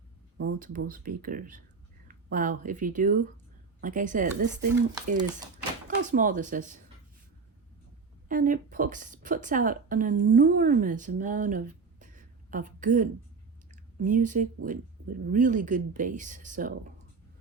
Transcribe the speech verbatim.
multiple speakers. Wow, if you do, like I said, this thing is, how small this is? And it puts, puts out an enormous amount of, of good music with, with really good bass. So